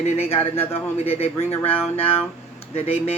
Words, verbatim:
And then they got another homie that they bring around now that they met.